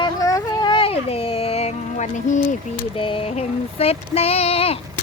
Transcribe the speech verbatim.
เฮ้ยแดงวันนี้พี่แดงเสร็จแน่